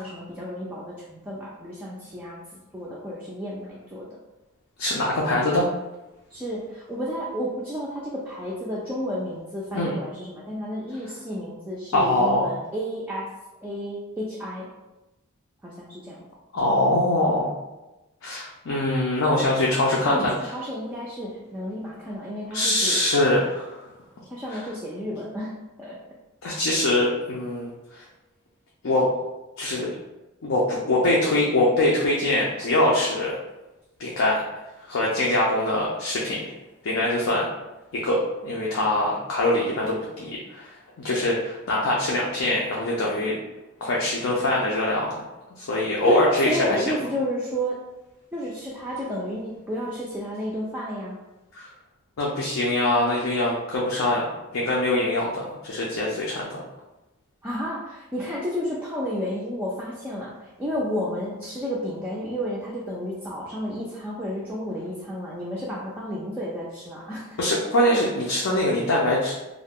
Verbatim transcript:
什么比较容易保的成分吧，比如像奇亚籽做的，或者是燕麦做的。是哪个牌子的？是我不太我不知道它这个牌子的中文名字翻译过来是什么，嗯、但是它的日系名字是英文 A S A H I， 好像是这样的。哦，嗯，那我需要去超市看看。超市应该是能立马看到，因为它是是它上面会写日文。但其实，嗯，我就是我我被推我被推荐不要吃饼干和精加工的食品，饼干就算一个，因为它卡路里一般都不低，就是哪怕吃两片，然后就等于快吃一顿饭的热量了，所以偶尔吃一吃还行。意思就是说，就是吃它就等于你不要吃其他那一顿饭呀。那不行呀，那营养跟不上呀，饼干没有营养的，只是减嘴馋的。啊，你看，这就是胖的原因，我发现了，因为我们吃这个饼干，就意味着它就等于早上的一餐或者是中午的一餐了，你们是把它当零嘴在吃啊？不是，关键是你吃的那个，你蛋白质